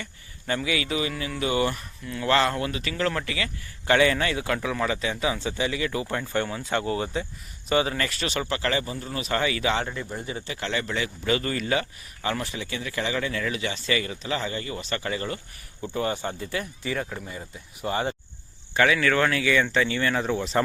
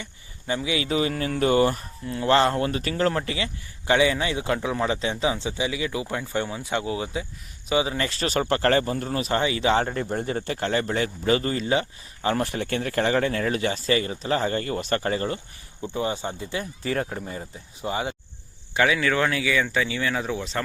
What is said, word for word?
ನಮಗೆ ಇದು ಇನ್ನೊಂದು ವಾ ಒಂದು ತಿಂಗಳ ಮಟ್ಟಿಗೆ ಕಳೆಯನ್ನು ಇದು ಕಂಟ್ರೋಲ್ ಮಾಡುತ್ತೆ ಅಂತ ಅನಿಸುತ್ತೆ. ಅಲ್ಲಿಗೆ ಟೂ ಪಾಯಿಂಟ್ ಫೈವ್ ಮಂತ್ಸ್ ಆಗೋಗುತ್ತೆ. ಸೊ ಅದ್ರ ನೆಕ್ಸ್ಟು ಸ್ವಲ್ಪ ಕಳೆ ಬಂದ್ರೂ ಸಹ ಇದು ಆಲ್ರೆಡಿ ಬೆಳೆದಿರುತ್ತೆ, ಕಳೆ ಬೆಳೆಯೋಕ್ಕೆ ಬಿಡೋದು ಇಲ್ಲ ಆಲ್ಮೋಸ್ಟ್ ಅಲ್ಲಿ. ಯಾಕೆಂದರೆ ಕೆಳಗಡೆ ನೆರಳು ಜಾಸ್ತಿ ಆಗಿರುತ್ತಲ್ಲ, ಹಾಗಾಗಿ ಹೊಸ ಕಳೆಗಳು ಹುಟ್ಟುವ ಸಾಧ್ಯತೆ ತೀರಾ ಕಡಿಮೆ ಇರುತ್ತೆ. ಸೊ ಆದ ಕಳೆ ನಿರ್ವಹಣೆಗೆ ಅಂತ ನೀವೇನಾದರೂ ಹೊಸ